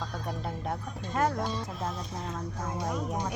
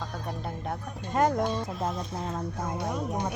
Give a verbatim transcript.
Napakagandang dagat. Hello, sa dagat na naman tayo. Oh,